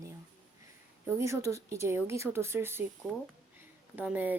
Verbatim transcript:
여기서도 이제 여기서도 쓸 수 있고, 그 다음에